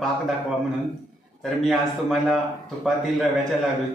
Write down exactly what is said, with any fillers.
पाक दाखवा म्हणून. तर मी आज तुम्हाला तुपातील रव्याच्या लाडू